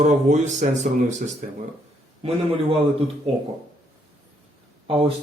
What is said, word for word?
зоровою сенсорною системою. Ми намалювали тут око. А ось